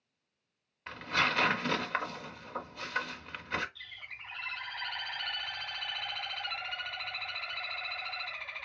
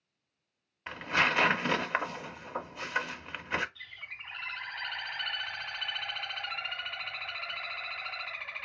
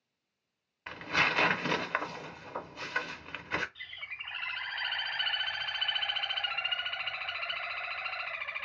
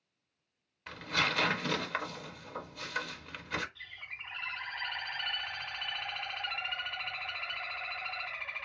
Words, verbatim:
(no speech)